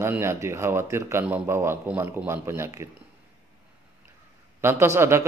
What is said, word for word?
dikhawatirkan membawa kuman-kuman penyakit. Lantas adakah